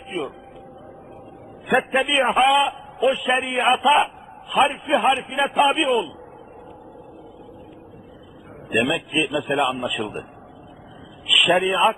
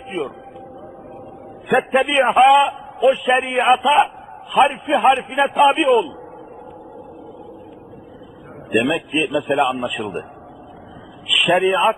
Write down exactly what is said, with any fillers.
diyor. Fettebi'ha, o şeriata harfi harfine tabi ol. Demek ki mesele anlaşıldı. Şeriat